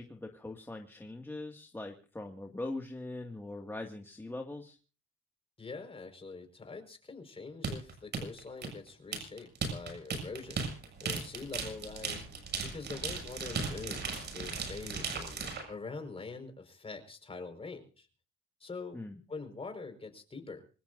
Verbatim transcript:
shape of the coastline changes, like from erosion or rising sea levels? Yeah, actually, tides can change if the coastline gets reshaped by erosion or sea level rise because the way water moves through waves and around land affects tidal range. So, Hmm. when water gets deeper,